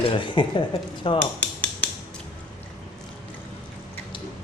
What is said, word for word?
เลยชอบ